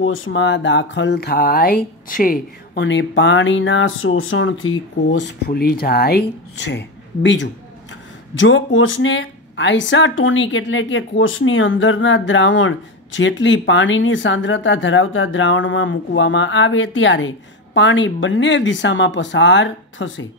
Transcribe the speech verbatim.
કોષમાં દાખલ થાય છે અને પાણીના શોષણથી કોષ ફૂલી જાય છે। બીજું, જો કોષને આઇસોટોનિક એટલે કે કોષની અંદરના દ્રાવણ જેટલી પાણીની સાંદ્રતા ધરાવતા દ્રાવણમાં મૂકવામાં આવે ત્યારે પાણી બંને દિશામાં પસાર થશે।